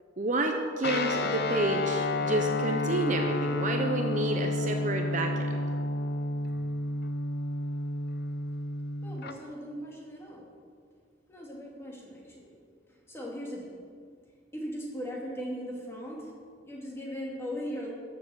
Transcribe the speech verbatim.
Why can't the page just contain everything? Why do we need a separate backend? Oh, that's not a dumb question at all. No, it's a great question actually. So here's the deal. If you just put everything in the front, you're just giving away your